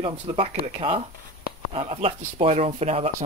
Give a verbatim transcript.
onto the back of the car. Um, I've left the spoiler on for now, that's